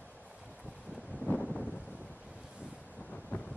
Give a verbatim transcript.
(no speech)